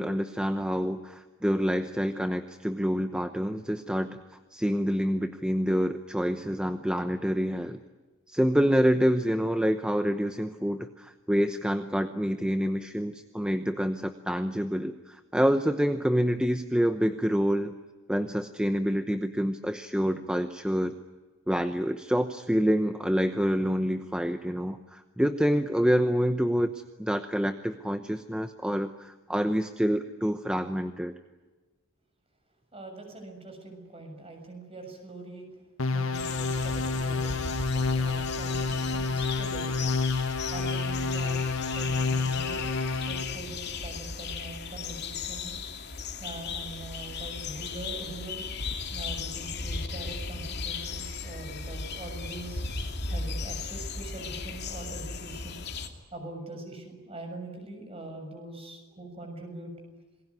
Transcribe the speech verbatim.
understand how their lifestyle connects to global patterns. They start seeing the link between their choices and planetary health. Simple narratives, you know, like how reducing food waste can cut methane emissions or make the concept tangible. I also think communities play a big role when sustainability becomes a shared culture value. It stops feeling uh, like a lonely fight, you know. Do you think we are moving towards that collective consciousness, or are we still too fragmented? Uh, that's an interesting point. I think we are slowly moving towards collective consciousness, but not fully, fully yet. Academia studies show exports started cutting out consumption, uh, and uh, while rural, rural uh, regions face direct consequences uh, without always having access to solutions or education about this issue. Ironically, uh, those who contribute